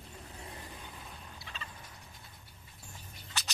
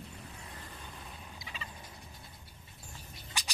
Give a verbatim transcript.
(no speech)